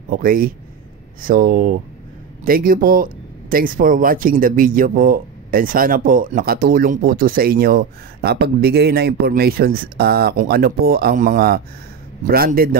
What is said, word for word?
Okay? So, thank you po. Thanks for watching the video po. And sana po nakatulong po to sa inyo. Nakapagbigay na information uh, kung ano po ang mga branded na